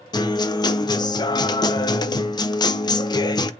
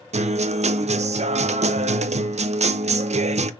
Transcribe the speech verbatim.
to the sun. It's getting